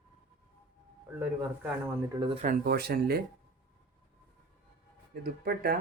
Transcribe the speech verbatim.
ഉള്ളൊരു വർക്കാണ് വന്നിട്ടുള്ളത് ഫ്രണ്ട് പോർഷനിൽ. ദുപ്പട്ട